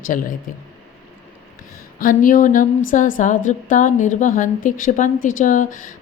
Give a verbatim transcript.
चल रहे थे। अन्योन्यं स सादृक्ता निर्वहन्ति क्षिपन्ति च